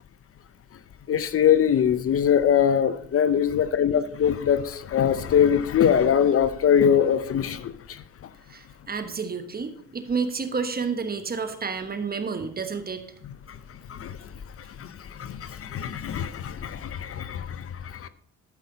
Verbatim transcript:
It really is. It's a, uh, and it's the kind of book that uh, stay with you long after you uh, finish it. Absolutely. It makes you question the nature of time and memory, doesn't it?